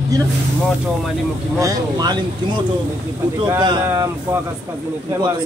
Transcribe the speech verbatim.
Jina? Kimoto, Mwalimu Kimoto. Eh, Mwalimu Kimoto kutoka mkoa wa Kaskazini Pemba.